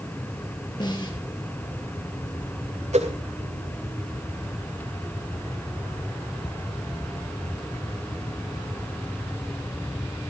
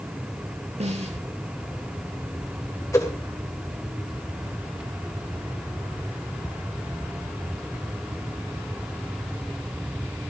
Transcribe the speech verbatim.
(no speech)